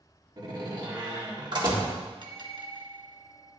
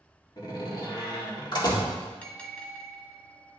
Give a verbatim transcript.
(no speech)